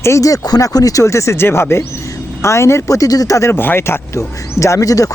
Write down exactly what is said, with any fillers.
এই যে খুনাখুনি চলতেছে যেভাবে, আইনের প্রতি যদি তাদের ভয় থাকতো যে আমি যদি